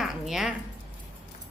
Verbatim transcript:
อย่างเงี้ย